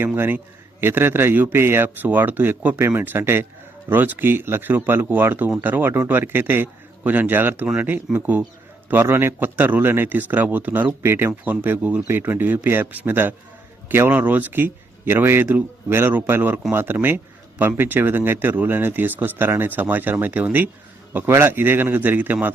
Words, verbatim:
Paytm కానీ ఇతర ఇతర యూపీఐ యాప్స్ వాడుతూ ఎక్కువ పేమెంట్స్ అంటే రోజుకి లక్ష రూపాయలకు వాడుతూ ఉంటారో అటువంటి వారికి అయితే కొంచెం జాగ్రత్తగా ఉండండి. మీకు త్వరలోనే కొత్త రూల్ అనేది తీసుకురాబోతున్నారు. పేటిఎం, ఫోన్పే, గూగుల్ పే ఇటువంటి యూపీఐ యాప్స్ మీద కేవలం రోజుకి ఇరవై ఐదు వేల రూపాయల వరకు మాత్రమే పంపించే విధంగా అయితే రూల్ అనేది తీసుకొస్తారనే సమాచారం అయితే ఉంది. ఒకవేళ ఇదే కనుక జరిగితే మాత్రం